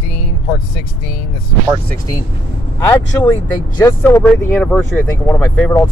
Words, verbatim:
fifteen, part sixteen. This is part sixteen. Actually, they just celebrated the anniversary, I think, of one of my favorite all-time